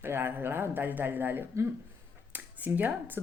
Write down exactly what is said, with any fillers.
Là, là, dali, dali, dali. Mm. Simge,